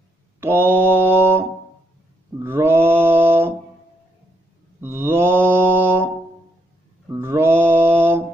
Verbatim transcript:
طا را ظا را